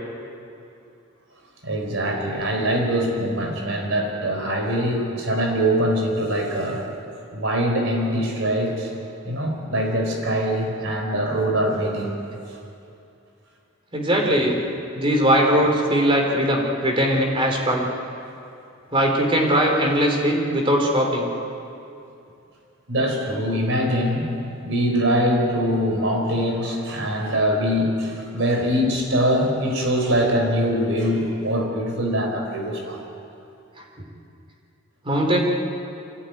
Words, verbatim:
Exactly. I like those moments when that uh, highway suddenly opens into like a wide empty stretch, you know, like that sky and the road are meeting. Exactly. These wide roads feel like freedom written in asphalt. Like you can drive endlessly without stopping. That's true. Imagine we drive through mountains and uh, we where each turn it shows like a new view more beautiful than the previous one. Mountain